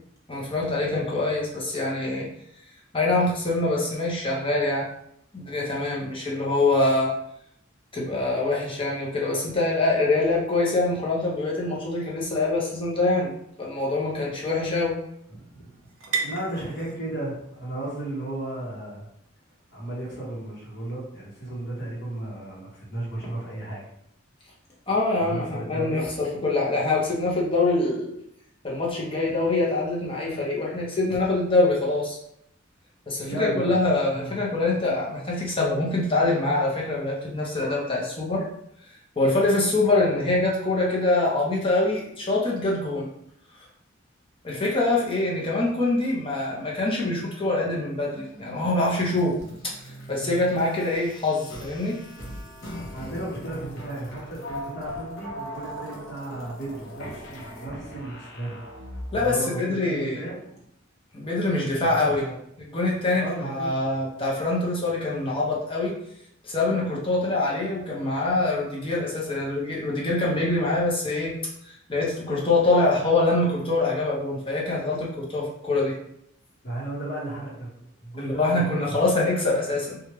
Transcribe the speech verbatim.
انا اتفرجت عليه كان كويس بس يعني، اي نعم خسرنا بس ماشي شغال يعني. الدنيا تمام، مش اللي هو تبقى وحش يعني وكده. بس انت الريال لعب كويس يعني مقارنة ببقية الماتشات اللي كان لسه لعبها السيزون ده يعني، فالموضوع ما كانش وحش أوي. لا مش حكاية كده، انا قصدي اللي هو عمال يخسر من برشلونة، يعني السيزون ده تقريبا ما ما كسبناش برشلونة في اي حاجة. اه يا عم كلنا احنا عمالين فرقتنا. نخسر في كل حاجة، احنا لو كسبنا في الدوري ال- الماتش الجاي ده وهي اتعادلت مع أي فريق واحنا كسبنا ناخد الدوري خلاص. بس الفكرة لا لا كلها الفكرة كلها انت محتاج تكسبها، ممكن تتعادل معاها على فكرة لو لعبت بنفس الأداء بتاع السوبر. هو الفرق في السوبر إن هي جت كورة كده عبيطة أوي اتشاطت جت جون. الفكرة بقى في إيه؟ إن كمان كوندي ما ما كانش بيشوط كور قد من بدري، يعني هو ما بيعرفش يشوط. بس هي جت معاه كده إيه حظ، فاهمني؟ عندنا مشكلة في الدفاع، يعني حتى الدفاع بتاع كوندي والجول التاني بتاع بيدري نفس نفس السيناريو. لا اللي بس هو بيدري بدري قدام. بدري مش دفاع قوي. الجون التاني اه بتاع يعني بتاع فران توريس هو اللي كان عبط قوي، بسبب ان كورتوا طلع عليه وكان معاه روديجير اساسا. يعني روديجير روديجير كان بيجري معاه بس ايه، لقيت كورتوا طالع راح هو لم كورتوا راح جاب الجون، فهي كانت غلطة كورتوا في الكورة دي. ما هو ده بقى اللي حرق اللي هو الجون احنا كنا خلاص هنكسب اساسا.